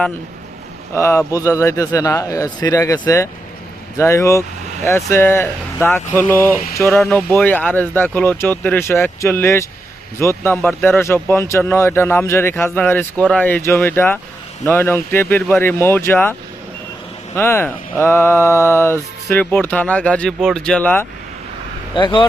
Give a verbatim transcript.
বোঝা যাইতেছে না, ছিঁড়ে গেছে। যাই হোক, এসে দাগ হলো চৌরানব্বই, আর এস দাগ হলো চৌত্রিশশো একচল্লিশ, জোত নাম্বার তেরোশো পঞ্চান্ন। এটা নামজারি খাজনা খারিজ করা এই জমিটা, নয় নং টেপির বাড়ি মৌজা, হ্যাঁ, শ্রীপুর থানা, গাজীপুর জেলা। এখন